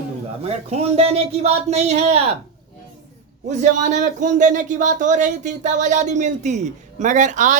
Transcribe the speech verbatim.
दूंगा, मगर खून देने की बात नहीं है। अब उस जमाने में खून देने की बात हो रही थी तब आज़ादी मिलती, मगर आज